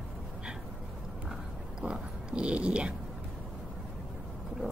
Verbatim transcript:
của爷爷。